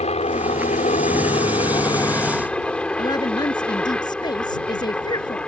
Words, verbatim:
Eleven months in deep space is a perfect